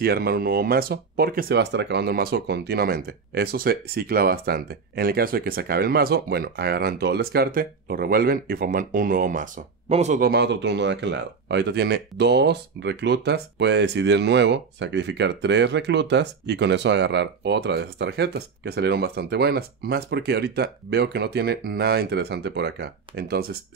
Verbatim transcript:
sí armar un nuevo mazo porque se va a estar acabando el mazo continuamente. Eso se cicla bastante. En el caso de que se acabe el mazo, bueno, agarran todo el descarte, lo revuelven y forman un nuevo mazo. Vamos a tomar otro turno de aquel lado. Ahorita tiene dos reclutas. Puede decidir nuevo, sacrificar tres reclutas y con eso agarrar otra de esas tarjetas que salieron bastante buenas. Más porque ahorita veo que no tiene nada interesante por acá. Entonces,